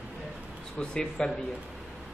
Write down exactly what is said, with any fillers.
इसको सेव कर दिया।